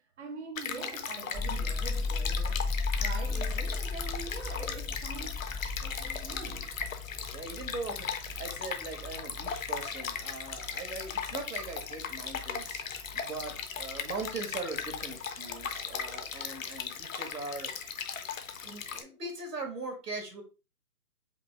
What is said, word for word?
I mean, yes, I, I mean, yes, it's good, you know, try eating and then, you know, it, it sounds perfect to me. Yeah, even though I said like I'm a beach person, uh, I, I it's not like I hate mountains, but uh, mountains are a different experience, uh, and and beaches are beaches are more casual